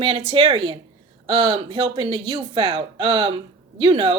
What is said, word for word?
humanitarian, um, helping the youth out, um, you know.